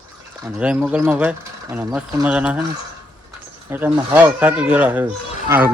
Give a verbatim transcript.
અને જય મોગલમાં ભાઈ અને મસ્ત મજાના છે ને એટલે હાવ થાકી ગયેલા છે.